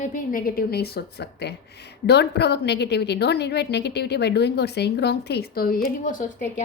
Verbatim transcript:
भी नेगेटिव नहीं सोच सकते. Don't provoke negativity, don't invite negativity by doing और सेइंग रॉन्ग थिंग्स. तो ये नहीं वो सोचते कि